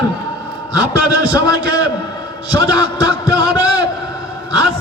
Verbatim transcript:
আপনাদের সবাইকে সজাগ থাকতে হবে।